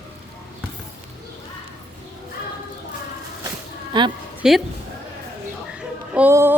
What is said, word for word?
อ่ะชิดโอ้